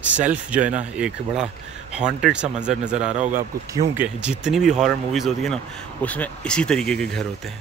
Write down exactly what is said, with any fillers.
Self जो है ना एक बड़ा हॉन्टेड सा मंजर नज़र आ रहा होगा आपको, क्योंकि जितनी भी हॉरर मूवीज़ होती है ना उसमें इसी तरीके के घर होते हैं।